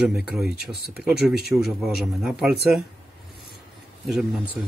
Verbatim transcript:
Możemy kroić oscypek. Oczywiście uważamy na palce, żeby nam coś